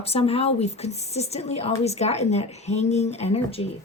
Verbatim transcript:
Somehow we've consistently always gotten that hanging energy.